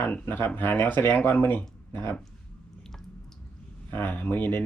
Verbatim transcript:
นะครับหาแนวแสดงก่อนมื้อนี้นะครับอ่ามื้อนี้ได้